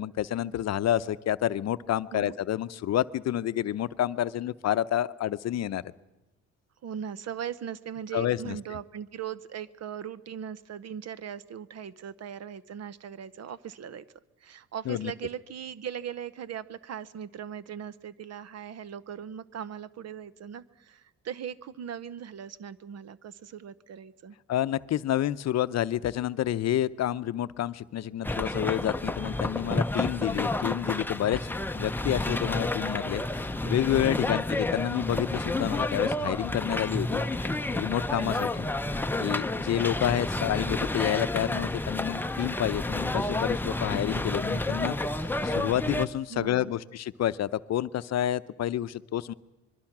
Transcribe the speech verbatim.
मग त्याच्यानंतर झालं असं, की आता रिमोट काम करायचं. आता मग सुरुवात तिथून होती, की रिमोट काम करायचं म्हणजे फार आता अडचणी येणार आहेत. हो ना, सवयच नसते म्हणजे एक सवयच म्हणतो नसते. आपण, की रोज एक अ, रूटीन असतं, दिनचर्या असते. उठायचं, तयार व्हायचं, नाश्ता करायचं, ऑफिसला जायचं. हो, ऑफिसला गेलं, नक्कीच. की गेल्या-गेल्या एखादी आपलं खास मित्र-मैत्रीण असते, तिला हाय, हॅलो करून मग कामाला पुढे जायचं ना. तर हे खूप नवीन झालं असणार तुम्हाला, कसं सुरुवात करायचं? अ, नक्कीच नवीन सुरुवात झाली. त्याच्यानंतर हे काम, रिमोट काम शिकण्या-शिकण्यात थोडासा वेळ जात नाही. तर मग त्यांनी मला टीम दिली. टीम दिली तर बरेच व्यक्ती असे होते माझ्या टीममधले, वेगवेगळ्या ठिकाणचे. त्यांना मी बघितलं सुद्धा मला त्यावेळेस हायरिंग करण्यात आली होती, रिमोट कामासाठी, की जे लोकं आहेत, काही लोकं ते यायला तयार नव्हते. त्यांना मग टीम पाहिजे होती. मग तसे बरेच लोकं हायरिंग केले. मग त्यांना सुरुवातीपासून सगळ्या गोष्टी शिकवायच्या. आता कोण कसा आहे, तर पहिली गोष्ट तोच